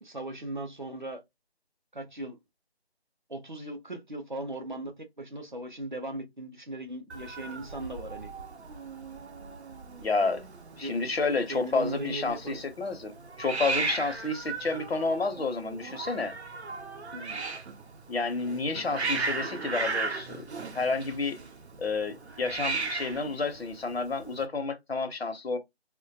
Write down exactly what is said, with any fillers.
savaşından sonra kaç yıl, otuz yıl, kırk yıl falan ormanda tek başına savaşın devam ettiğini düşünerek yaşayan insan da var hani. Ya şimdi şöyle çok fazla bir şanslı hissetmezdim. Çok fazla bir şanslı hissedeceğim bir konu olmazdı o zaman, düşünsene. Yani niye şanslı hissedesin ki daha doğrusu? Herhangi bir e, yaşam şeyinden uzaksın. İnsanlardan uzak olmak tamam şanslı ol,